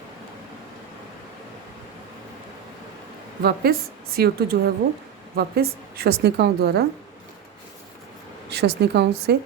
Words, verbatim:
वापस सी O two जो है वो वापस श्वसनिकाओं द्वारा श्वसनिकाओं से